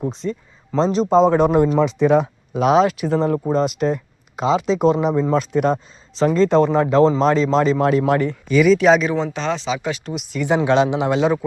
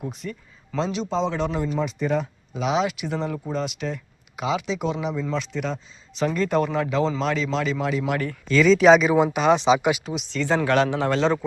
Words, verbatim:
ಕೂಗಿಸಿ ಮಂಜು ಪಾವಗಡ ಅವ್ರನ್ನ win ಮಾಡಿಸ್ತೀರಾ. Last ಸೀಸನಲ್ಲೂ ಕೂಡ ಅಷ್ಟೇ ಕಾರ್ತಿಕ್ ಅವ್ರನ್ನ ವಿನ್ ಮಾಡಿಸ್ತೀರಾ. ಸಂಗೀತ ಅವ್ರನ್ನ ಡೌನ್ ಮಾಡಿ ಮಾಡಿ ಮಾಡಿ ಮಾಡಿ ಈ ರೀತಿಯಾಗಿರುವಂತಹ ಸಾಕಷ್ಟು ಸೀಸನ್ಗಳನ್ನು ನಾವೆಲ್ಲರೂ